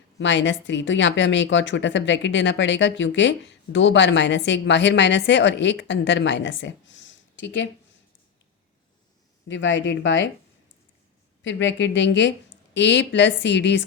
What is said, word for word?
Minus three. तो यहाँ पे हमें एक और छोटा सा ब्रैकेट देना पड़ेगा क्योंकि दो बार माइनस है, एक बाहर माइनस है और एक अंदर माइनस है। ठीक है, डिवाइडेड बाय, फिर ब्रैकेट देंगे ए प्लस सी डी